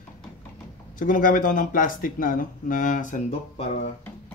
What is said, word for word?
So gumagamit ako ng plastic na ano, na sandok para